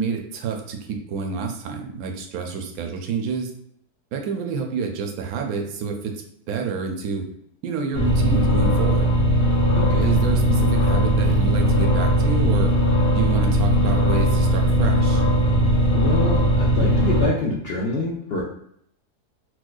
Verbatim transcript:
made it tough to keep going last time, like stress or schedule changes, that can really help you adjust the habit so it fits better into, you know, your routines going forward. Is there a specific habit that you like to get back to, or do you want to talk about ways to start fresh? Well, I'd like to get back into journaling for